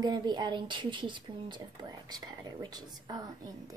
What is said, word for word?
I'm going to be adding two teaspoons of black's powder, which is all in this.